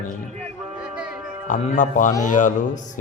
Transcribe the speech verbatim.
అన్న పానీయాలు